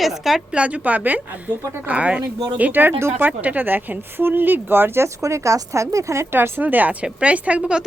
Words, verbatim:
Skirt palazzo পাবেন। আর এটার দোপাট্টাটা দেখেন ফুললি গর্জাস করে কাজ থাকবে, এখানে টার্সেল দেওয়া আছে। প্রাইস থাকবে কত?